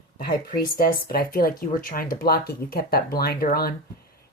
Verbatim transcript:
the high priestess, but I feel like you were trying to block it. You kept that blinder on.